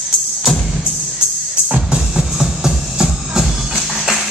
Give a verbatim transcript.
(no speech)